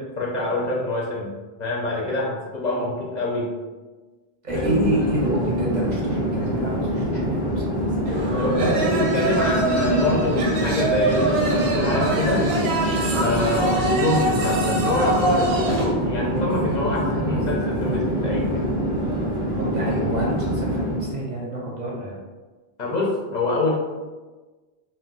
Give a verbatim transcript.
اتفرجت على اول ثلاث مواسم، فاهم؟ بعد كده حسيته بقى ممطوط قوي. ايه ايه ايه النقطة اللي انت مش فاهم الكلام ده؟ بس مش مشكلة بصراحة. يعني بيتكلم عن برضه حاجه زي الصراع كده. آه، ظلم حتى، بس هو يعتبر يعني مصنف ان هو احسن مسلسل في الريت تقريبا. يعني هو انا مسلسل فعلا يستاهل يعني الرقم ده ولا؟ بص، هو اول